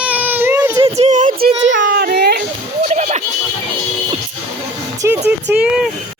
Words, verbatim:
ছি ছি ছি